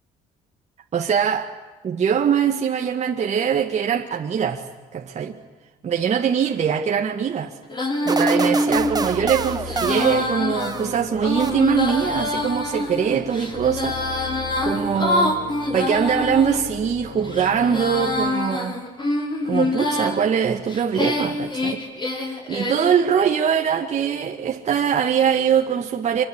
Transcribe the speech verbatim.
O sea, yo más encima ayer me enteré de que eran amigas, ¿cachai? Donde yo no tenía idea que eran amigas. Onda, y me decía como yo le confié como cosas muy íntimas mías, así como secretos y cosas, como para que ande hablando así, juzgando, como, como pucha, ¿cuál es tu problema, ¿cachai? Y todo el rollo era que esta había ido con su pareja